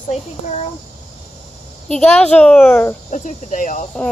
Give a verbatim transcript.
Sleepy girl? You guys are... I took the day off. Uh,